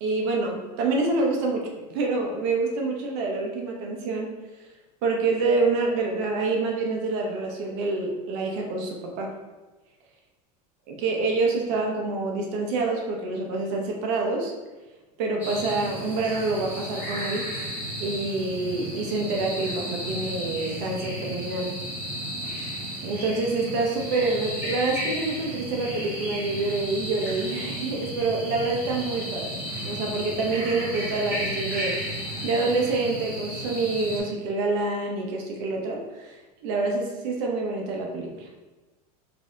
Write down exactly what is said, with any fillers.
Y bueno, también esa me gusta mucho, pero me gusta mucho la de la última canción, porque es de una, de la- ahí más bien es de la relación de la hija con su papá, que ellos estaban como distanciados porque los papás están separados, pero pasa, un verano lo va a pasar con él y, y se entera que el papá tiene cáncer terminal. Entonces está súper, la verdad es que es muy triste la película, yo lloré y lloré, pero la verdad está muy padre, o sea, porque también tiene que toda la cuestión de, de adolescente con sus amigos y que el galán y que esto y que el otro, la verdad es que sí está muy bonita la película.